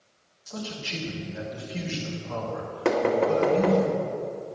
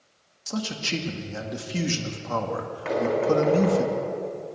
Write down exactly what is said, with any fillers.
Such a cheapening and diffusion of power would put a new